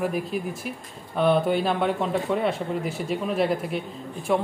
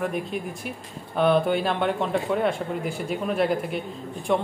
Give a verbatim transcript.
আমরা দেখিয়ে দিচ্ছি। তো এই নাম্বারে কন্ট্যাক্ট করে আশা করি দেশের যে কোনো জায়গা থেকে